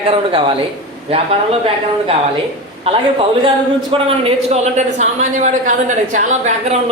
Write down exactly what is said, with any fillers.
Background కావాలి, వ్యాపారంలో background కావాలి. అలాగే పౌలు గారి గురించి కూడా మనం నేర్చుకోవాలంటే అది సామాన్యవాడు కాదండి, అది చాలా బ్యాక్గ్రౌండ్